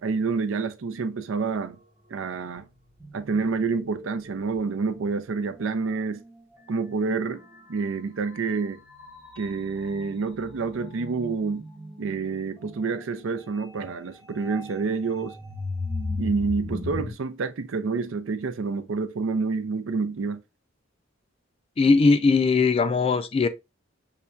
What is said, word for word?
ahí donde ya la astucia empezaba a, a tener mayor importancia, ¿no? Donde uno podía hacer ya planes, cómo poder eh, evitar que, que la otra, la otra tribu eh, pues tuviera acceso a eso, ¿no? Para la supervivencia de ellos, y pues todo lo que son tácticas, ¿no? Y estrategias, a lo mejor de forma muy, muy primitiva. Y, y, y digamos, y